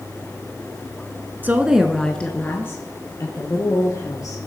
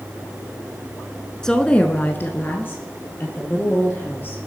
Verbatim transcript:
So they arrived at last at the little old house.